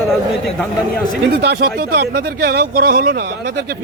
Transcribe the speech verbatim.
রাজনৈতিক ধান্দা নিয়ে আসেনি, কিন্তু তা সত্ত্বেও তো আপনাদেরকে অ্যালাউ করা হলো না, আপনাদেরকে